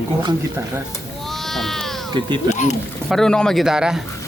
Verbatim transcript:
Kuha kang gitara. Wow. Kay Tito Jun. Marunong ka mag-gitara?